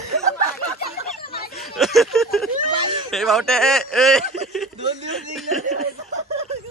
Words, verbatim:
हे भावटे